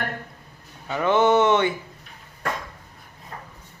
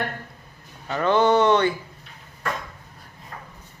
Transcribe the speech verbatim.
Aroy.